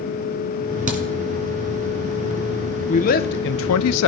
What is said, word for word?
We lift in twenty seconds.